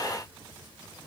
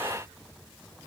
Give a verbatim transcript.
(no speech)